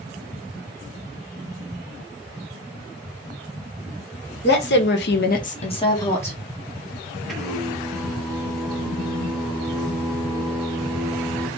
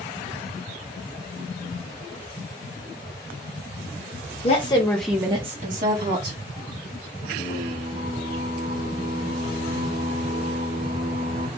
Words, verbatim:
Let simmer a few minutes and serve hot.